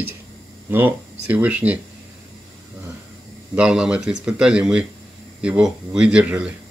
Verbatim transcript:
Но Всевышний дал нам это испытание, мы его выдержали.